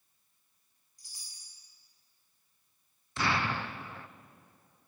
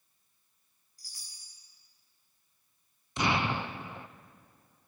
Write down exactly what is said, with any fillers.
(no speech)